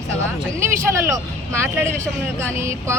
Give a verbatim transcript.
అన్ని విషయాలలో మాట్లాడే విషయంలో కానీ